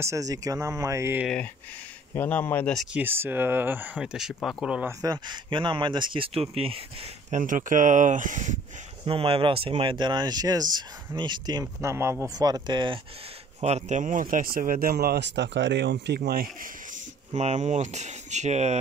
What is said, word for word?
Să zic, eu n-am mai, eu n-am mai deschis, uh, uite și pe acolo la fel, eu n-am mai deschis tupii pentru că nu mai vreau să-i mai deranjez, nici timp n-am avut foarte, foarte mult. Hai să vedem la ăsta care e un pic mai, mai mult ce